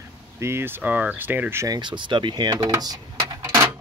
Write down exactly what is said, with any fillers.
These are standard shanks with stubby handles.